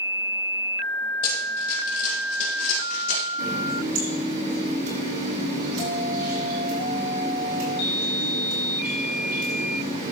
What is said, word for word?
(no speech)